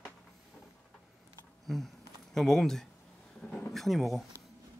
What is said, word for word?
응, 그냥 먹으면 돼. 편히 먹어.